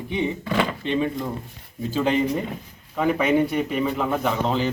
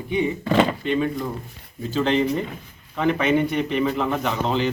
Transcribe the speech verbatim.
పేమెంట్లు మెచ్యూర్డ్ అయ్యింది, కానీ పైనుంచి పేమెంట్లు అన్నది జరగడం లేదు.